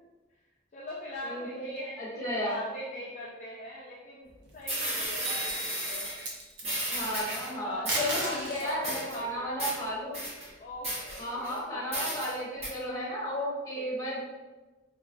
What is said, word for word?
चलो फिलहाल ये अच्छी अच्छा यार। बातें नहीं करते हैं, लेकिन सही नहीं है यार ये हाँ हाँ चलो ठीक है यार, मैं खाना वाना खा लूँ। तो। हाँ हाँ खाना वाना खा लेती हूँ, चलो है ना, ओके बाय।